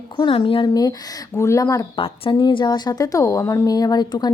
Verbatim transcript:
এখন আমি আর মেয়ে ঘুরলাম, আর বাচ্চা নিয়ে যাওয়ার সাথে তো আমার মেয়ে আবার একটুখানি